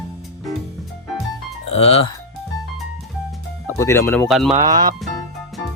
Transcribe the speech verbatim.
Uh, aku tidak menemukan map.